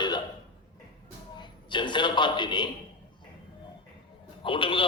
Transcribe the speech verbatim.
లేదా జనసేన పార్టీని కూటమిగా